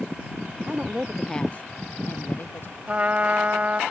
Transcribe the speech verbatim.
I don't know that they have. I have never heard of